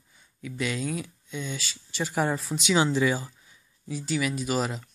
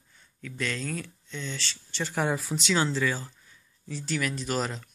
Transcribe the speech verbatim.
I beni e cercare Alfonsino Andrea di venditore.